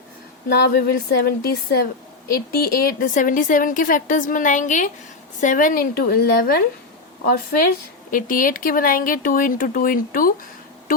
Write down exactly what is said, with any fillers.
now we will seventy seven eighty eight seventy seven के factors बनाएंगे, seven into eleven, और फिर eighty eight के बनाएंगे टू इंटू टू इंटू